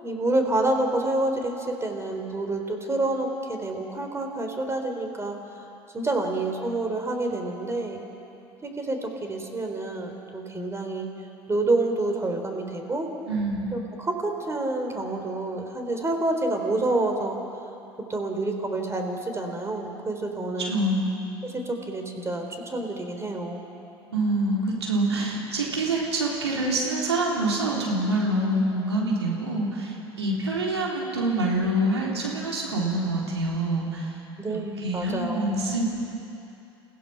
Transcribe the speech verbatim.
이 물을 받아 놓고 설거지를 했을 때는 물을 또 틀어 놓게 되고 칼칼칼 쏟아지니까 진짜 많이 소모를 하게 되는데 식기세척기를 쓰면은 또 굉장히 노동도 절감이 되고 그리고 음. 컵 같은 경우도 사실 설거지가 무서워서 보통은 유리컵을 잘 못 쓰잖아요. 그래서 저는 그쵸. 식기세척기를 진짜 추천드리긴 해요. 어 그쵸. 식기세척기를 쓰는 사람으로서 정말로 공감이 되고 이 편리함은 또 말로 할 설명할 수가 없는 것 같아요. 네. 이렇게 한 번만 맞아요. 쓴